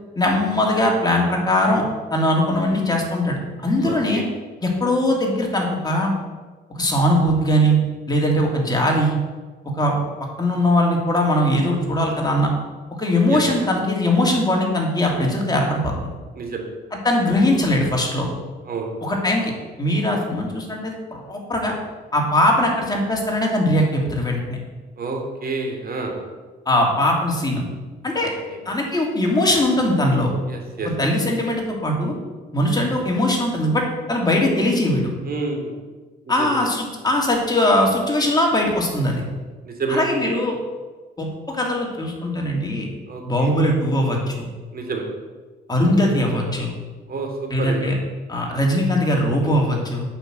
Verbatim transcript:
నెమ్మదిగా ప్లాన్ ప్రకారం తను అనుకున్నవన్నీ చేస్తుంటాడు. అందులోనే ఎక్కడో దగ్గర తనకొక ఒక సానుభూతి గాని, లేదంటే ఒక జాలి, ఒక పక్కనున్న వాళ్ళని కూడా మనం ఏదో చూడాలి కదా అన్న ఒక ఎమోషన్ తనకి ఎమోషన్ బాండింగ్ తనకి ఆ ప్రజలతో ఏర్పడిపోతుంది. నిజమే. అది తను గ్రహించలేడు ఫస్ట్‌లో. అవును. ఒక టైంకి మీరు ఆ సినిమాని చూసినట్టయితే ప్రాపర్‌గా ఆ పాపని ఎక్కడ చంపేస్తారనే తను రియాక్ట్ అయిపోతాడు వెంటనే. ఓకే. ఆ! ఆ పాపని సీను. అంటే ఓకే. తనకి ఒక ఎమోషన్ ఉంటుంది తనలో. యెస్. ఒక యెస్. తల్లి సెంటిమెంట్‌తో పాటు మనుషులంటే ఒక ఎమోషన్ ఉంటుంది. బట్ తను బయటకి తెలియచేయడు. హ్మ్. ఆ నిజమే. సిచ్ ఆ సచ్ సిట్యుయేషన్‌లో బయటకొస్తుందది. నిజమే. అలాగే మీరు గొప్ప కథలు చూసుకుంటేనండి ఓకే. 'బాహుబలి టూ' అవ్వచ్చు, నిజమే. 'అరుంధతి' అవ్వచ్చు, ఓహ్! సూపర్ అండి. లేదంటే ఆహ్, 'రజనీకాంత్' గారి 'రోబో' అవ్వచ్చు.